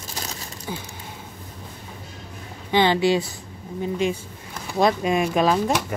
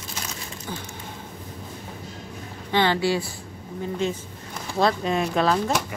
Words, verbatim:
Nah, this, I mean this, what uh, galanga?